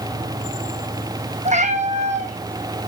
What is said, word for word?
(no speech)